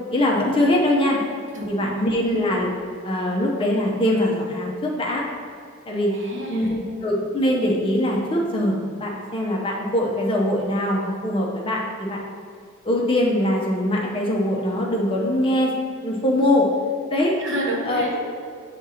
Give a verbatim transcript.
Ý là vẫn chưa hết đâu nha, thì bạn nên là, ờ, lúc đấy là thêm vào giỏ hàng trước đã. Tại vì ừm, À. rồi cũng nên để ý là trước giờ bạn xem là bạn gội cái dầu gội nào mà phù hợp với bạn thì bạn ưu tiên là dùng mãi cái dầu gội đó, đừng có nghe FOMO. Đấy, Ờ, đúng ờ. rồi.